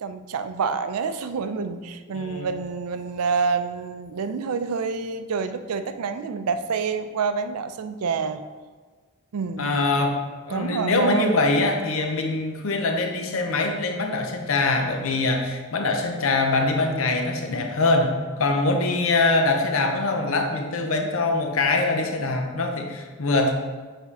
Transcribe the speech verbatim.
Tầm chạng vạng á, xong rồi mình mình Ừm. mình mình, à, đến hơi hơi trời lúc trời tắt nắng thì mình đạp xe qua bán đảo Sơn Trà. Ừm, À, ngắm còn n hoàng nếu mà như hôn. vậy á, thì mình khuyên là nên đi xe máy lên bán đảo Sơn Trà, bởi vì, à, bán đảo Sơn Trà bạn đi ban ngày nó sẽ đẹp hơn. Còn muốn đi, a, đạp xe đạp á, một lát mình tư vấn cho một cái là đi xe đạp, nó thì vừa